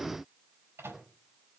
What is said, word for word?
(no speech)